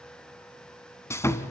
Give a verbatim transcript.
(no speech)